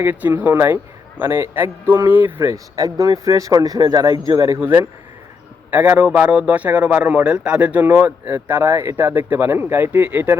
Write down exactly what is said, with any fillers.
এর চিহ্ন নাই, মানে একদমই ফ্রেশ, একদমই ফ্রেশ কন্ডিশনে যারা এক্সিও গাড়ি খুঁজেন এগারো বারো দশ এগারো বারোর মডেল তাদের জন্য তারা এটা দেখতে পারেন। গাড়িটি এটার